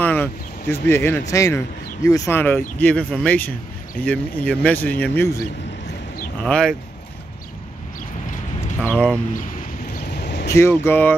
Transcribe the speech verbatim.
trying to just be an entertainer. You were trying to give information in your in your message and your music. All right. Um, Kill God.